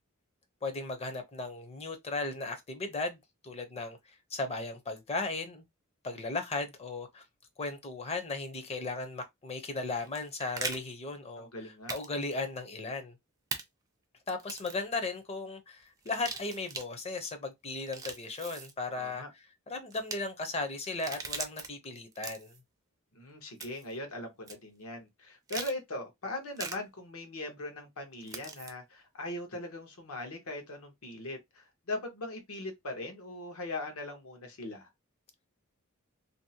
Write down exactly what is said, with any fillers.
Puwedeng maghanap ng neutral na aktibidad tulad ng sabayang pagkain, paglalakad o kuwentuhan na hindi kailangan mak may kinalaman sa relihiyon Ang o galing nga. kaugalian ng ilan. Tapos maganda rin kung lahat ay may boses sa pagpili ng tradisyon para Tama. ramdam nilang kasali sila at walang napipilitan. Hmm, sige, ngayon alam ko na din 'yan. Pero ito, paano naman kung may miyembro ng pamilya na ayaw talagang sumali kahit anong pilit? Dapat bang ipilit pa rin o hayaan na lang muna sila?